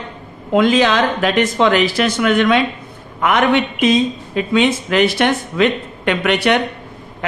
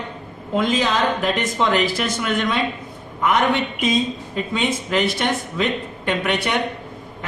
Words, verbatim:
only R, that is for resistance measurement. R with T, it means resistance with temperature.